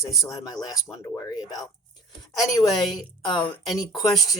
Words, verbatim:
I still had my last one to worry about. Anyway, um, any questions?